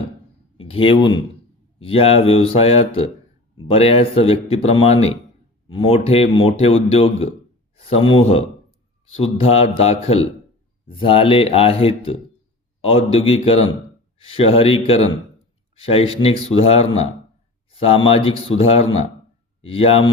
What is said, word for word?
घेऊन या व्यवसायात बऱ्याच व्यक्तीप्रमाणे मोठे मोठे उद्योग समूह सुद्धा दाखल झाले आहेत. औद्योगिकरण, शहरीकरण, शैक्षणिक सुधारणा, सामाजिक सुधारणा या